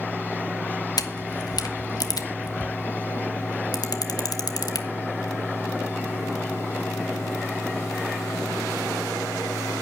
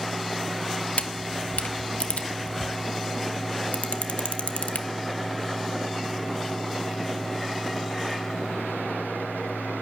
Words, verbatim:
(no speech)